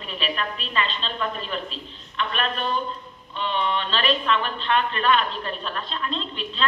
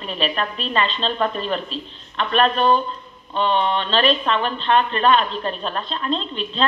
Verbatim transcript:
अगदी नॅशनल पातळीवरती आपला जो नरेश सावंत हा क्रीडा अधिकारी झाला, असे अनेक विद्यार्थी